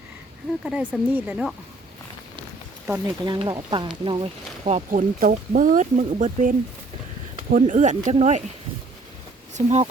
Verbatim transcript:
ก็ได้สำนีแหละเนาะตอนนี้ก็ยังเลาะป่าพี่น้องเลยพอฝนตกเบิดมือเบิดเวนฝนเอื้อนจังน้อยสมฮอก